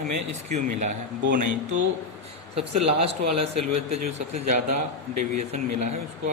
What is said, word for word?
हमें स्क्यू मिला है, वो नहीं। तो सबसे लास्ट वाला सिलवट पे जो सबसे ज़्यादा डेविएशन मिला है उसको